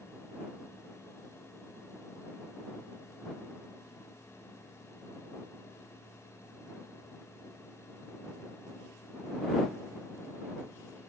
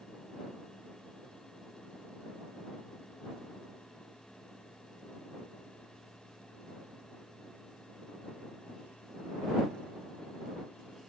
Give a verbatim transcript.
(no speech)